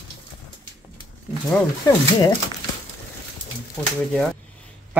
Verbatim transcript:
There's a roll of film here. Pause the video.